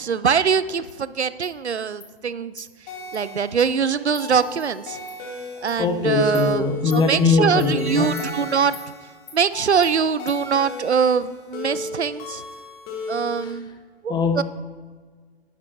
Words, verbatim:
So why do you keep forgetting uh, things like that? You're using those documents, and Okay, uh, so so let make me sure open it you now. do not make sure you do not uh, miss things. Um, so Um,